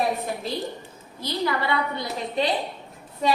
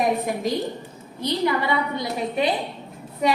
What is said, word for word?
తెలుసండి ఈ నవరాత్రులకైతే